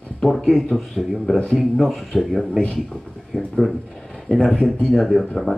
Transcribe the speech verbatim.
¿Por qué esto sucedió en Brasil? No sucedió en México, por ejemplo, en, en Argentina de otra manera.